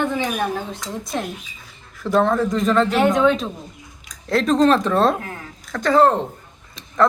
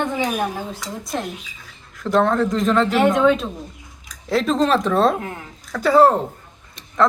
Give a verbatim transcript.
আমি রান্না করছি বুঝছেন, শুধু আমাদের দুইজনের জন্য এইটুকু এইটুকু মাত্র। আচ্ছা হো